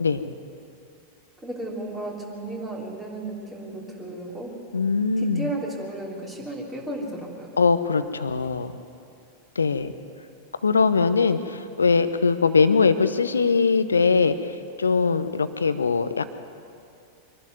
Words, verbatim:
네. 근데 그게 뭔가 정리가 안 되는 느낌도 들고 음. 디테일하게 적으려니까 시간이 꽤 걸리더라고요. 어 그렇죠. 네. 그러면은 왜 그 뭐 메모 앱을 쓰시되 좀 이렇게 뭐 약